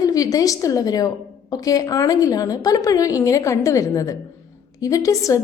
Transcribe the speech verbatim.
വിദേശത്തുള്ളവരോ ഒക്കെ ആണെങ്കിലാണ് പലപ്പോഴും ഇങ്ങനെ കണ്ടുവരുന്നത്. ഇവരുടെ ശ്രദ്ധ